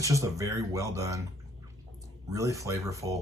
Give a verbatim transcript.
It's just a very well done, really flavorful